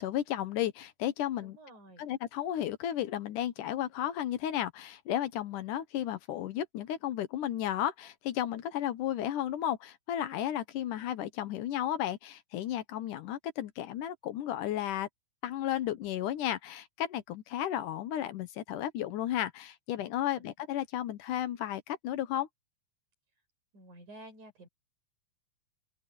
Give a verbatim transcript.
sự với chồng đi, để cho mình Đúng rồi. có thể là thấu hiểu cái việc là mình đang trải qua khó khăn như thế nào, để mà chồng mình á, khi mà phụ giúp những cái công việc của mình nhờ á, thì chồng mình có thể là vui vẻ hơn, đúng hông? Với lại á là khi mà hai vợ chồng hiểu nhau á bạn, thì á nha, công nhận á, cái tình cảm á nó cũng, gọi là, tăng lên được nhiều á nha. Cách này cũng khá là ổn, với lại mình sẽ thử áp dụng luôn ha. Vậy bạn ơi, bạn có thể là cho mình thêm vài cách nữa được hông? Ngoài ra nha thì